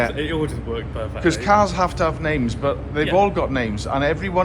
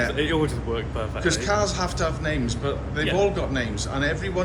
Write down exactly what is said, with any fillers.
It all just worked perfectly. Because cars have to have names, but they've yeah. all got names, and everyone